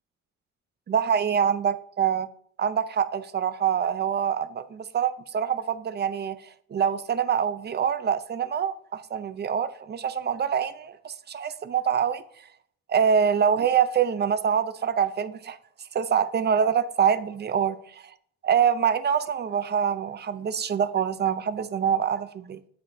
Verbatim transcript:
ده حقيقي، عندك عندك حق بصراحة. هو ب- بس أنا بصراحة بفضل يعني لو سينما أو في ار، لا سينما أحسن من في ار، مش عشان موضوع العين، بس مش هحس بمتعة قوي. آه لو هي فيلم مثلا اقعد اتفرج على الفيلم بتاع ساعتين ولا ثلاث ساعات بالفي ار. آه مع اني اصلا ما بح- ما بحبسش ده خالص، انا بحبس ان انا ابقى قاعدة في البيت.